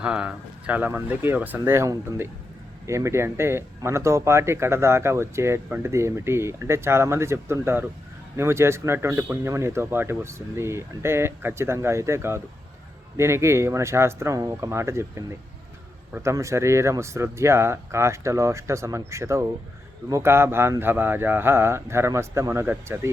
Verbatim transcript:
చాలామందికి ఒక సందేహం ఉంటుంది, ఏమిటి అంటే మనతో పాటి కడదాకా వచ్చేటువంటిది ఏమిటి అంటే, చాలామంది చెప్తుంటారు నువ్వు చేసుకున్నటువంటి పుణ్యము నీతో పాటు వస్తుంది అంటే, ఖచ్చితంగా అయితే కాదు. దీనికి మన శాస్త్రం ఒక మాట చెప్పింది, వృతం శరీరముసృధ్య కాష్టలోష్ట సమక్షితౌ విముఖా బాంధవాజాః ధర్మస్థమనుగచ్చతి.